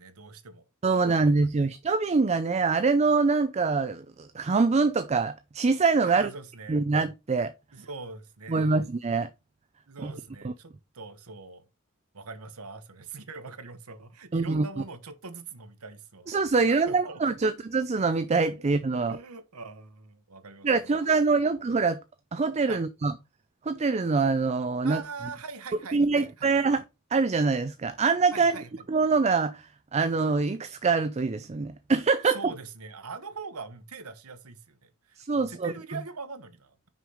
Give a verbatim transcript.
ね、どうしても。そうなんですよ。一瓶がね、あれのなんか半分とか小さいのがあああ、そうるですね。なってそうです思いまね。すね。そうですね。ちょっと、そう、わかりますわ。それ、すげえわかりますわ。ういろんなもん、のをちょっとずつ飲みたいっすわ。そうそう、いろんなものをちょっとずつ飲みたいっていうの。ああ、わかります、だからちょうわかります。どあの、よくほら、ホテはい。ルの、ホテルのあの、なんか、ああ、はいはいはい品がいっぱはいはい。いあるじゃないですか。あんなはいはいはい。感じのものが、あの、いくつかあるといいですよね。そうですね。あの方がうん手出しやすいっすよね。そう絶対売り上そう。げも上がるのにな。